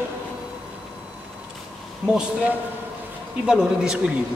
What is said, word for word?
mostra il valore di squilibrio.